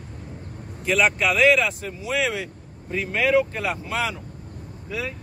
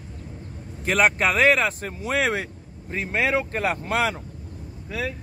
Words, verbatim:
que la cadera se mueve primero que las manos. ¿Okay?